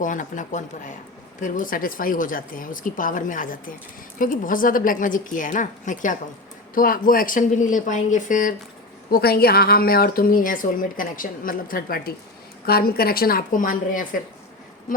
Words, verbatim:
कौन अपना कौन पराया, फिर वो सेटिस्फाई हो जाते हैं, उसकी पावर में आ जाते हैं, क्योंकि बहुत ज़्यादा ब्लैक मैजिक किया है ना, मैं क्या कहूँ। तो वो एक्शन भी नहीं ले पाएंगे, फिर वो कहेंगे हाँ हाँ मैं और तुम ही हैं सोलमेट कनेक्शन, मतलब थर्ड पार्टी कार्मिक कनेक्शन आपको मान रहे हैं फिर।